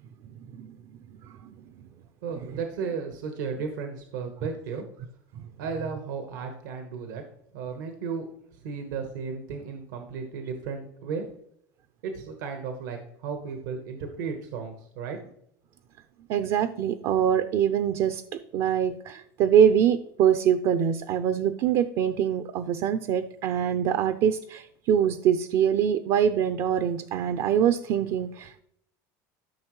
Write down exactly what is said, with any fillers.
Oh, that's a, such a different perspective. I love how art can do that. Uh, make you see the same thing in completely different way. It's kind of like how people interpret songs, right? Exactly, or even just like the way we perceive colors. I was looking at painting of a sunset, and the artist used this really vibrant orange, and I was thinking